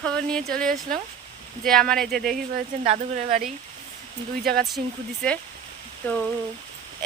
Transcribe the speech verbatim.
খবর নিয়ে চলে আসলাম যে আমার এই যে দেখি বলেছেন দাদুঘরের বাড়ি দুই জায়গা শৃঙ্খু দিছে। তো